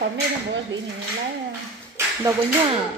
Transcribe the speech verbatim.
Còn đây là bữa bị này lấy đâu có nhá.